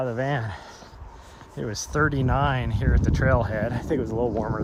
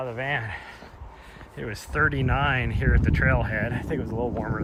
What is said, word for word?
The van. It was thirty-nine here at the trailhead. I think it was a little warmer